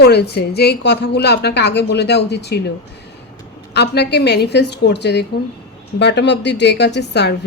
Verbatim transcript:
করেছে, যে এই কথাগুলো আপনাকে আগে বলে দেওয়া উচিত ছিল, আপনাকে ম্যানিফেস্ট করছে। দেখুন বটম অফ দি ডেক আছে সার্ভিস।